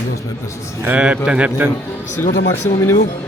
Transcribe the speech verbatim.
Hepten hepten. Sigorta maksimum minimum?